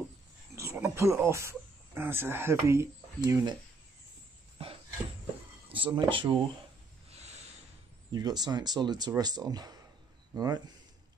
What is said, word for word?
Just want to pull it off as a heavy unit. So make sure you've got something solid to rest on. Alright.